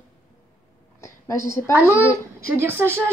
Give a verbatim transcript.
Bah je sais pas. Ah non, je, vais... je veux dire Sacha.